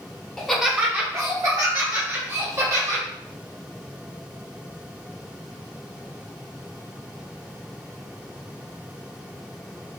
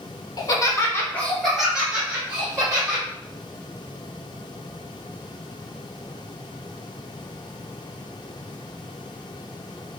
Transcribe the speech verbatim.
(no speech)